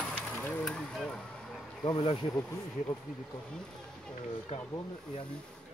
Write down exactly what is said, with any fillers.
Non mais là j'ai repris, j'ai repris des contenus euh, carbone et amis.